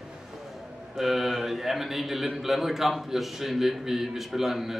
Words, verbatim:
Øh, ja, men egentlig lidt en blandet kamp. Jeg synes egentlig ikke, vi, vi spiller en,